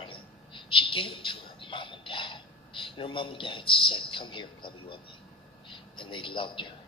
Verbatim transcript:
She gave it to her mom and dad. And her mom and dad said, come here, Clubby Wubby. And they loved her.